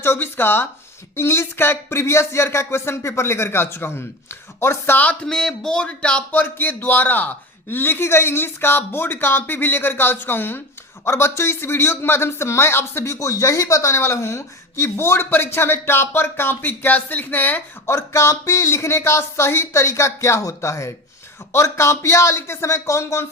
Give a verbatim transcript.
चौबीस का इंग्लिश का एक प्रीवियस ईयर का क्वेश्चन पेपर लेकर के आ चुका हूं और साथ में बोर्ड टॉपर के द्वारा लिखी गई इंग्लिश का बोर्ड कॉपी भी लेकर के आ चुका हूं। और बच्चों इस वीडियो के माध्यम से मैं आप सभी को यही बताने वाला हूं कि बोर्ड परीक्षा में टॉपर कॉपी कैसे लिखना है और कॉपी लिखने का सही तरीका क्या होता है और कॉपियां लिखते समय कौन कौन